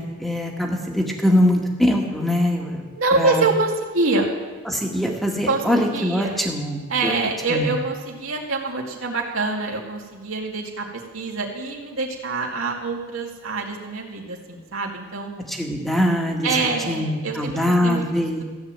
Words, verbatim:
eh, acaba se dedicando muito tempo, né, Não, mas eu pra conseguia. conseguia fazer. Olha que Conseguia. ótimo, que É, eu eu ótimo. conseguia ter uma rotina bacana, eu conseguia me dedicar à pesquisa e me dedicar a outras áreas da minha vida, assim, sabe. Então Atividades, É, rotina eu sempre gostei muito disso. saudável.